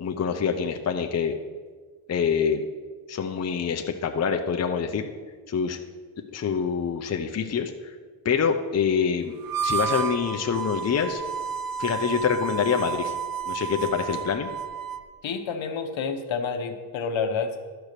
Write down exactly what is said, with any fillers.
muy conocido aquí en España y que eh, son muy espectaculares, podríamos decir, sus, sus edificios. Pero eh, si vas a venir solo unos días, fíjate, yo te recomendaría Madrid. No sé qué te parece el plan. Sí, también me gustaría visitar Madrid, pero la verdad es